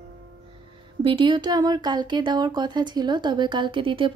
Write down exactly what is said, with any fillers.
ভিডিওটা আমার কালকে দেওয়ার কথা ছিল, তবে কালকে দিতে